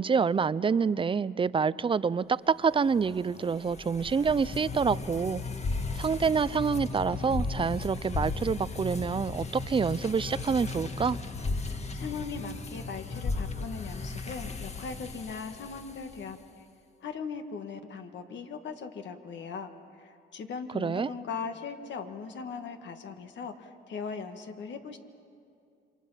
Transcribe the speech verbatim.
지 얼마 안 됐는데 내 말투가 너무 딱딱하다는 얘기를 들어서 좀 신경이 쓰이더라고. 상대나 상황에 따라서 자연스럽게 말투를 바꾸려면 어떻게 연습을 시작하면 좋을까? 상황에 맞게 말투를 바꾸는 연습은 역할극이나 상황별 대화를 활용해 보는 방법이 효과적이라고 해요. 주변 그래? 동료분과 실제 업무 상황을 가정해서 대화 연습을 해보시